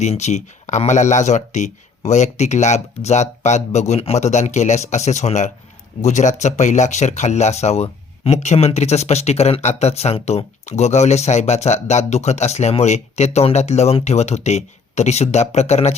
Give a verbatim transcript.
दिनची आम्हाला लाज वाटते. वैयक्तिक लाभ, जातपात बघून मतदान केल्यास असेच होणार. गुजरातचं पहिलं अक्षर खाल्लं असावं. मुख्यमंत्रीचं स्पष्टीकरण आताच सांगतो. गोगावले साहेबाचा दात दुखत असल्यामुळे ते तोंडात लवंग ठेवत होते. तरीसुद्धा प्रकरणाची